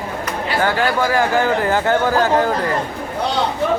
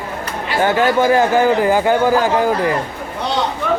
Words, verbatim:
একাই পরে একাই ওঠে, একাই পরে একাই ওঠে।